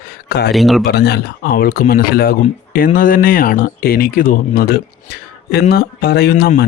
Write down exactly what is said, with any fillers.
കാര്യങ്ങൾ പറഞ്ഞാൽ അവൾക്ക് മനസ്സിലാകും എന്ന് തന്നെയാണ് എനിക്ക് തോന്നുന്നത് എന്ന് പറയുന്ന